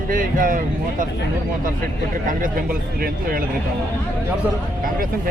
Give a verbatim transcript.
ಈಗ ಮೂವತ್ತಾರು ನೂರ ಮೂವತ್ತಾರು ಸೀಟ್ ಕೊಟ್ಟರೆ ಕಾಂಗ್ರೆಸ್ ಬೆಂಬಲಿಸಿದ್ರಿ ಅಂತ ಹೇಳಿದ್ರಿ ತಾವು. ಯಾವ ಸರ್ ಕಾಂಗ್ರೆಸ್